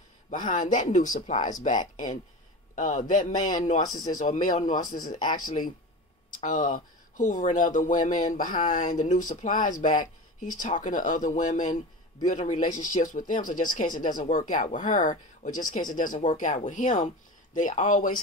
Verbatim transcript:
behind that new supply's back. And uh, that man narcissist or male narcissist is actually uh, hoovering other women behind the new supply's back. He's talking to other women, building relationships with them. So just in case it doesn't work out with her, or just in case it doesn't work out with him, they always